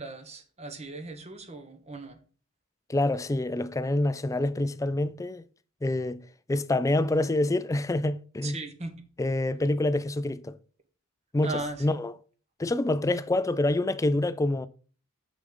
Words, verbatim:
las así de Jesús o, o no? Claro, sí, en los canales nacionales principalmente eh, spamean, por así decir, Sí. eh, películas de Jesucristo. Ah, Muchas, sí. no. De hecho, como tres, cuatro, pero hay una que dura como